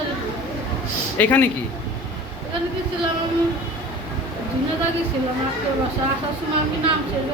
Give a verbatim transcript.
এখানে কি এখানে গেছিলাম দিনে গেছিলাম আজকে বাসা আসার সময় আমি নামছি